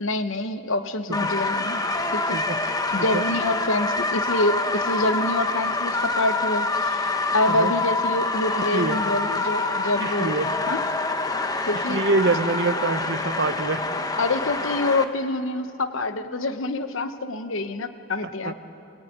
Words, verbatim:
नहीं नहीं ऑप्शन समझ गया जर्मनी और फ्रांस इसलिए इसलिए जर्मनी और फ्रांस इसका पार्ट है अब अभी जैसे यूक्रेन जब इसलिए जर्मनी और फ्रांस इसका पार्ट है। अरे क्योंकि यूरोपियन यूनियन उसका पार्ट है तो जर्मनी और फ्रांस तो होंगे ही ना पार्ट यार।